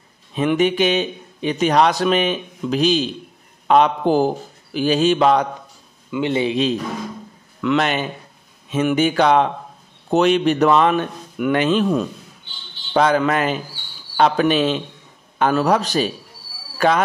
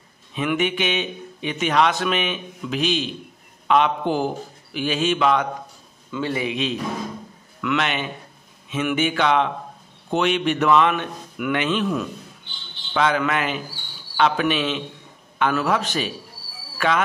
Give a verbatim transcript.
हिंदी के इतिहास में भी आपको यही बात मिलेगी। मैं हिंदी का कोई विद्वान नहीं हूँ, पर मैं अपने अनुभव से कह